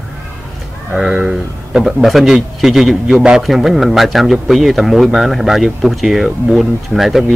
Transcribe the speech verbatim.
bà sân gì chỉ chỉ vô bao khi mình ba trăm vô phí tầm môi bán hay bao nhiêu pu chỉ buôn chừng này tới